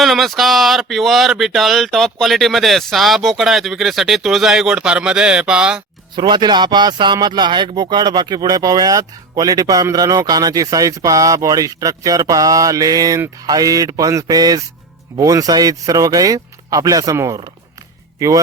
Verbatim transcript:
नमस्कार. Pure beetle top quality मध्ये सहा बोकड आहेत विक्रीसाठी तुळजाई गोड फार्म मध्ये. पहा सुरुवातीला हा पहा सहा मधला हा एक बोकड. बाकी पुढे पाहूयात. क्वालिटी पहा मित्रांनो. कानाची साईज पहा, बॉडी स्ट्रक्चर पहा, लेंथ, हाईट, पंच फेस, बोन साईज सर्व काही आपल्या समोर. प्युअर